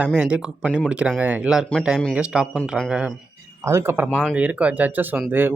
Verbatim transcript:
எல்லாமே வந்து குக் பண்ணி முடிக்கிறாங்க. எல்லாருக்குமே டைமிங்கை ஸ்டாப் பண்ணுறாங்க. அதுக்கப்புறமா அங்கே இருக்க ஜட்ஜஸ் வந்து